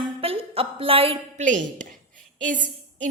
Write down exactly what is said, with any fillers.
Applied plate is